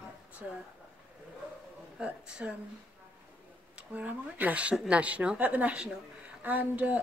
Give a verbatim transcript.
at, uh, at um, where am I? National. National. At the National. And uh,